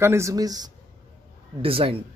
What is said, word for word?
mechanism is designed.